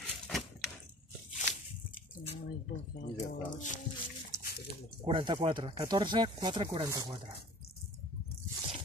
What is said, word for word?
quaranta-quatre, catorze, quatre, quaranta-quatre.